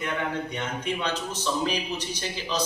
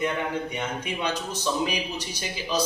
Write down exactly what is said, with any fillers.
ત્યારે આને ધ્યાનથી વાંચવું. સમય પૂછી છે કે